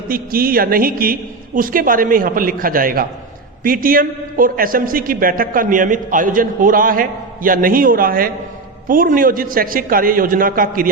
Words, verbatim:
की या नहीं की उसके बारे में यहाँ पर लिखा जाएगा। पीटीएम और एसएमसी की बैठक का नियमित आयोजन हो रहा है या नहीं हो रहा है। पूर्व नियोजित शैक्षिक कार्य योजना का क्रिया